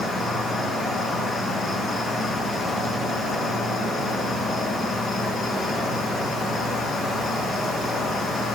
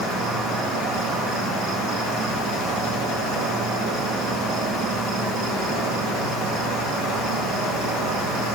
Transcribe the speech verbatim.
(no speech)